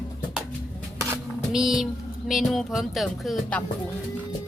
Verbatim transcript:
มีเมนูเพิ่มเติมคือตำกุ้ง